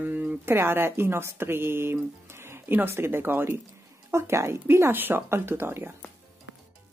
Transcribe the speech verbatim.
creare i nostri, i nostri decori. Ok, vi lascio al tutorial.